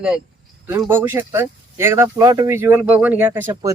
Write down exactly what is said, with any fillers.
तुम्ही बघू शकता एकदा प्लॉट व्हिज्युअल बघून घ्या कशा